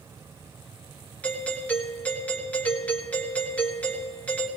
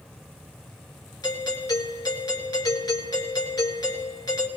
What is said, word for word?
(no speech)